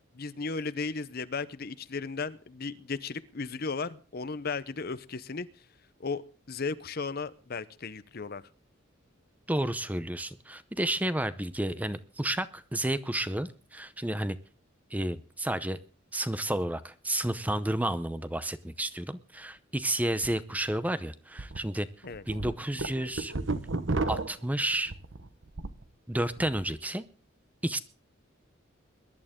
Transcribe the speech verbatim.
biz niye öyle değiliz diye belki de içlerinden bir geçirip üzülüyorlar. Onun belki de öfkesini o Z kuşağına belki de yüklüyorlar. Doğru söylüyorsun. Bir de şey var Bilge, yani kuşak Z kuşağı. Şimdi hani e, sadece sınıfsal olarak sınıflandırma anlamında bahsetmek istiyorum. X, Y, Z kuşağı var ya. Şimdi Evet. bin dokuz yüz altmış dörtten önceki X